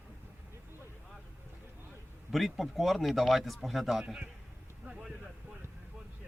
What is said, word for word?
Беріть попкорн і давайте споглядати.